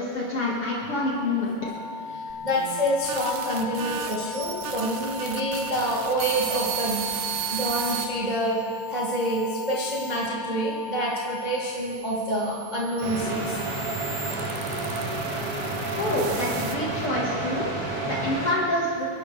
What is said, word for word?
such an iconic moment. That's a strong contender for sure. For me, maybe the O Age of the Dawn Trader has a special magic to it, the exploitation of the unknown seas. Oh, that's a great choice too. The encounters with